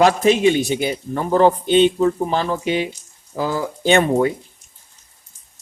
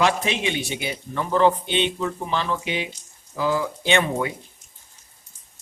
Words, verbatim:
વાત થઈ ગયેલી છે કે number of A equal to માનો કે એમ હોય